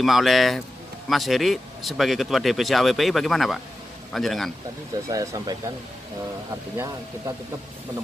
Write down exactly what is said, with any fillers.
Oleh Mas Heri sebagai Ketua D P C A W P I bagaimana Pak? Panjenengan? Tadi sudah saya sampaikan, eh, artinya kita tetap menemukan